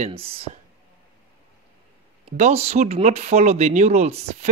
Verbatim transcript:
Those who do not follow the new rules